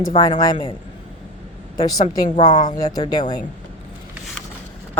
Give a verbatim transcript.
divine alignment. There's something wrong that they're doing.